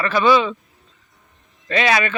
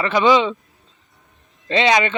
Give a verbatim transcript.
আর খাবো এ আর